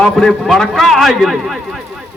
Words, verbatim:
बाप रे बड़का आ गए।